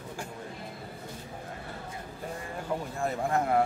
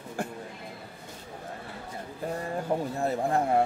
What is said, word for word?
Thế không ở nhà để bán hàng à?